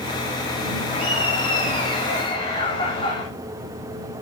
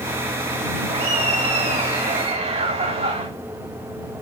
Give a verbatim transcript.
(no speech)